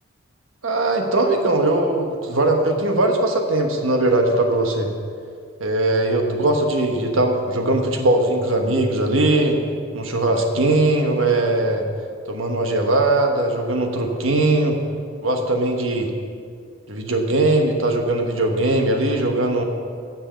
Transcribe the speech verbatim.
Ah, então, amigão, eu, eu tenho vários passatempos, na verdade, para você. É, eu gosto de estar jogando futebolzinho com os amigos ali, um churrasquinho, é, tomando uma gelada, jogando um truquinho. Gosto também de, de videogame, estar jogando videogame ali, jogando.